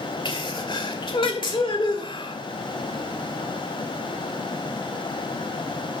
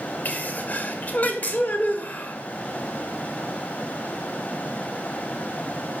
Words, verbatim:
Like